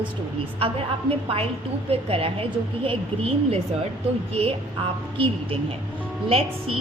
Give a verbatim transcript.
Stories. अगर आपने pile to pick करा है जो कि है ग्रीन लिजर्ड, तो ये आपकी रीडिंग है। Let's see